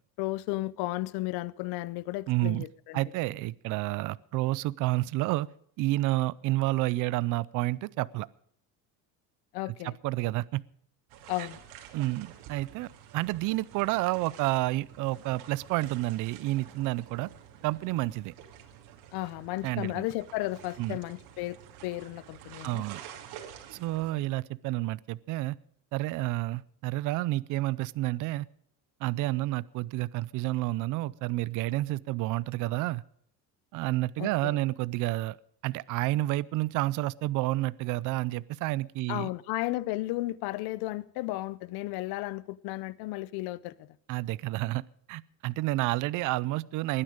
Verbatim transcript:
Pros, cons మీరనుకున్నయన్నీ కూడా హ్మ్. Explain చేసారండి. అయితే ఇక్కడ ప్రోస్, కాన్స్‌లో ఈయన ఇన్వాల్వ్ అయ్యాడన్న పాయింట్ చెప్పల. అది ఓకే. చెప్పకూడదు గదా! అవును. హ్మ్. అయితే అంటే దీనికి కూడా ఒక ఇ ఒక ప్లస్ పాయింట్ ఉందండి. ఈయనిచ్చిన దానికి కూడా. కంపెనీ మంచిది. ఆహా! మంచి కం హ్యాండిల్. అదే చెప్పారు గదా! ఫస్టే హ్మ్. మంచి పేరు పేరున్న కంపెనీ అని. అవును. సో, ఇలా చెప్పాననమాట. చెప్తే సరే ఆహ్, సరేరా నీకేమనిపిస్తుందంటే, అదే అన్న నాకు కొద్దిగా కన్‌ఫ్యూజన్‌లో ఉన్నాను. ఒకసారి మీరు గైడెన్స్ ఇస్తే బావుంటది కదా! అన్నట్టుగా ఓకే. నేను కొద్దిగా అంటే ఆయన వైపు నుంచి ఆన్సర్ వస్తే బావున్నట్టు గదా! అని చెప్పేసి ఆయనకి అవును. ఆయన వెళ్ళు పర్లేదు అంటే బావుంటది. నేను వెళ్ళాలనుకుంటున్నానంటే మళ్ళీ ఫీల్ అవుతారు కదా! అదే కదా! అంటే నేను ఆల్రెడీ ఆల్‌మోస్ట్ నైన్